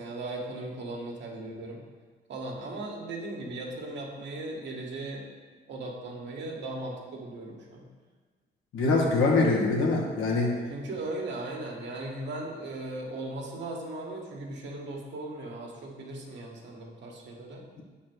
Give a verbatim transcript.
veya daha ekonomik olanını tercih ederim falan. Ama dediğim gibi yatırım yapmayı, geleceğe odaklanmayı daha mantıklı buluyorum şu an. Biraz güven veriyor gibi değil mi? Yani Çünkü öyle aynen. Yani güven e, olması lazım abi. Çünkü düşenin dostu olmuyor. Az çok bilirsin yani sen de bu tarz şeyleri.